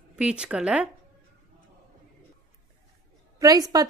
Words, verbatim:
Peach colour. Price